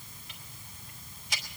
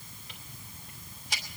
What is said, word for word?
(no speech)